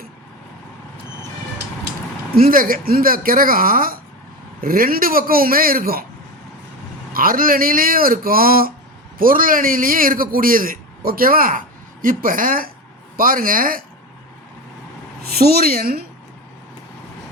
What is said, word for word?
இந்த இந்த கிரகம் ரெண்டு பக்கமுமே இருக்கும். அருள் அணிலையும் இருக்கும், பொருள் அணிலையும் இருக்கக்கூடியது. ஓகேவா? இப்போ பாருங்கள், சூரியன்